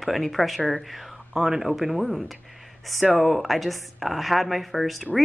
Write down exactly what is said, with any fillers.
put any pressure on an open wound. So I just uh, had my first re